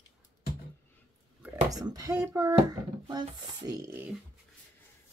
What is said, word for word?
Grab some paper. Let's see.